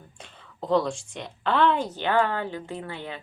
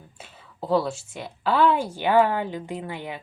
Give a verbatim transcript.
голочці. А я людина,